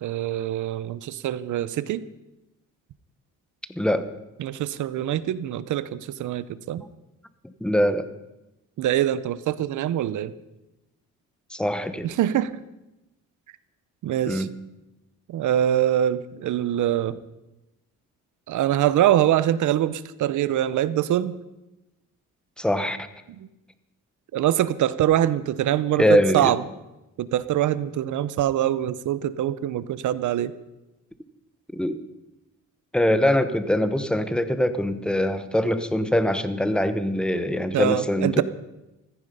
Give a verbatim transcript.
آه، مانشستر سيتي. لا. مانشستر يونايتد، انا قلت لك مانشستر يونايتد صح؟ لا لا. ده ايه ده، انت مختار توتنهام ولا ايه؟ صح كده. ماشي. مم. آه ال... انا هضربها بقى عشان انت غالبا مش هتختار غيره، يعني اللعيب ده سون. صح. انا اصلا كنت هختار واحد من توتنهام المره اللي فاتت جامد كده. صعب. كنت هختار واحد من توتنهام صعب قوي، بس قلت انت ممكن ما تكونش عدى عليه. آه لا، انا كنت انا بص انا كده كده كنت آه، هختار لك سون، فاهم؟ عشان ده اللعيب اللي يعني فاهم اه مثلا انت.